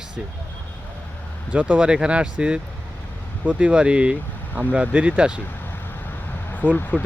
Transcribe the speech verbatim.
আসছি, যতবার এখানে আসছি প্রতিবারই আমরা দেরিতে আসি। ফুল ফুটে